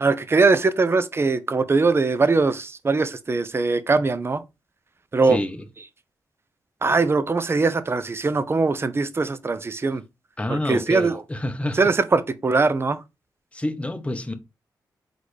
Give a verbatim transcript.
A lo que quería decirte, bro, es que, como te digo, de varios, varios, este, se cambian, ¿no? Pero, Sí. ay, bro, ¿cómo sería esa transición o cómo sentiste esa transición? Ah, Porque ok. sí ha de, sí ha de ser particular, ¿no? Sí, no, pues